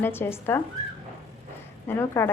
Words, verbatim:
చేస్తా నేను కడ